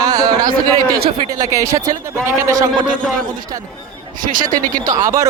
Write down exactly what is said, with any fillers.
রাজধানীর এই তিনশো ফিট এলাকায় এসেছিলেন এবং এখানে সংবর্ধনা অনুষ্ঠান শেষে তিনি কিন্তু আবার